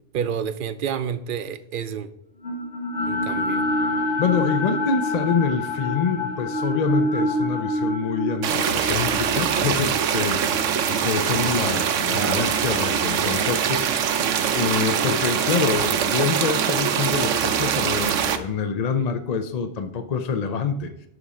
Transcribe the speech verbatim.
pero definitivamente es un, un cambio. Bueno, igual pensar en el fin, pues obviamente es una visión muy antropológica de, de ser una galaxia de contextos, eh, porque claro, siempre está diciendo en el gran marco eso tampoco es relevante.